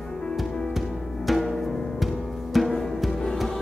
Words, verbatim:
(no speech)